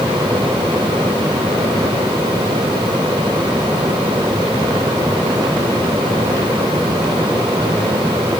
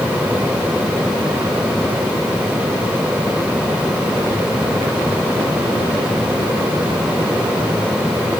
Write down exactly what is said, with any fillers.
(no speech)